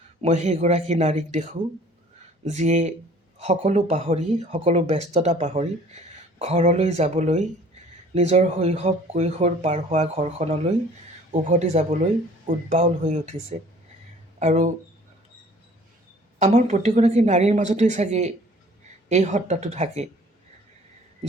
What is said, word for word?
মই সেইগৰাকী নাৰীক দেখোঁ যিয়ে সকলো পাহৰি সকলো ব্যস্ততা পাহৰি ঘৰলৈ যাবলৈ নিজৰ শৈশৱ কৈশোৰ পাৰ হোৱা ঘৰখনলৈ উভতি যাবলৈ উদ্বাউল হৈ উঠিছে। আৰু আমাৰ প্ৰতিগৰাকী নাৰীৰ মাজতেই চাগে এই সত্তাটো থাকে